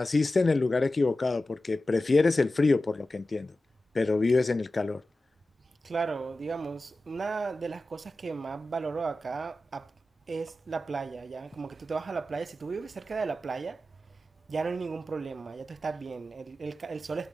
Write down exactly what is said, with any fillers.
Naciste en el lugar equivocado porque prefieres el frío, por lo que entiendo, pero vives en el calor. Claro, digamos, una de las cosas que más valoro acá ap- es la playa, ya, como que tú te vas a la playa, si tú vives cerca de la playa, ya no hay ningún problema, ya tú estás bien, el, el ca- el sol es